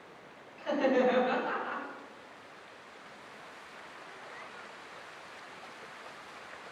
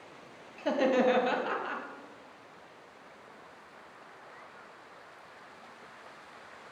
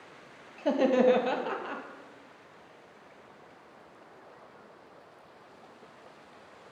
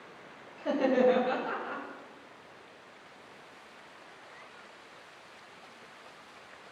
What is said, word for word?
(no speech)